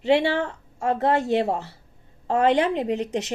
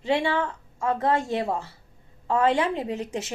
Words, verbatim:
Rena Agayeva, ailemle birlikte